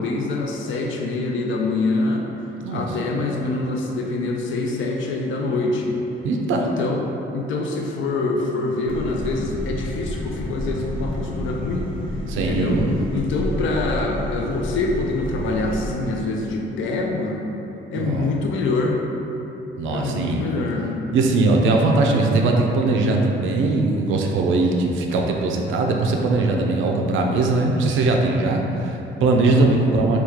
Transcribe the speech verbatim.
desde as sete e meia ali da manhã Nossa. até mais ou menos, dependendo, seis, sete ali da noite. Eita. Então, então se for, for ver, mano, às vezes é difícil, eu fico às vezes com uma postura ruim. Sim. Entendeu? Então, pra você podendo trabalhar assim, às vezes de pé, é muito melhor. Nossa, é muito melhor. E assim, ó, tem uma vantagem, você tem que planejar também, igual você falou aí, de ficar um tempo depositado, é pra você planejar também, ó, comprar a mesa, né? Não sei se você já tem já. Planeja também comprar uma